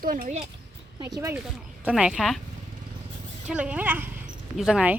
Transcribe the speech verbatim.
ตัวหนูเนี่ยหมายคิดว่าอยู่ตรงไหนตรงไหนคะเฉลยไหมล่ะอยู่ตรงไหน